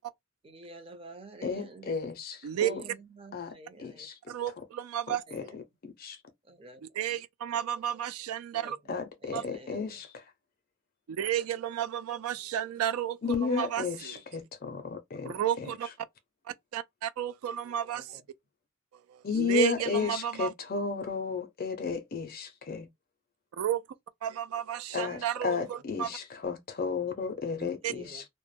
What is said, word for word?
Ed esk lege a iskto rokolo mabas ere isk lege lo mababa bashanda ad rokolo ere esk lege lo mababa bashanda rokolo ia mabase esketoro ed rokolo esk mababa bashanda rokolo mabase ia lege lo mababa esketoro ere iske rokolo mababa bashanda ad ad rokolo mabase iskotoro ere isk